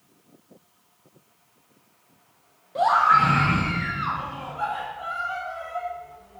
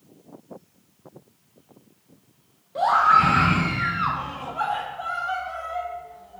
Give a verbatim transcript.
(no speech)